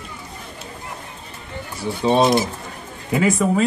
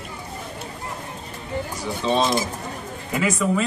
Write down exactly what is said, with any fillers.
Eso es todo. En este momento